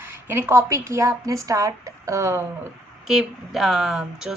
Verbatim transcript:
यानी कॉपी किया अपने स्टार्ट के जो